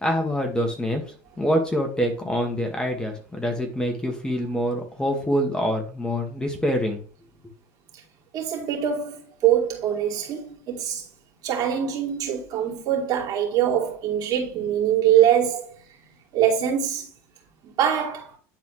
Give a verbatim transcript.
I have heard those names. What's your take on their ideas? Does it make you feel more hopeful or more despairing? It's a bit of both, honestly. It's challenging to comfort the idea of injured, meaningless lessons, but